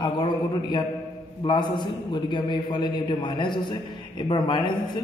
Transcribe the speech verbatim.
আগৰ অংকটোত ইয়াত প্লাস আছিল গতিকে আমি ইফালে নিউতে মাইনাস আছে এবাৰ মাইনাস আছিল